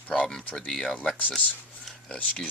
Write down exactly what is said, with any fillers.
problem for the uh, Lexus. Uh, excuse